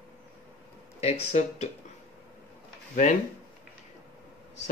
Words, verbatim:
except when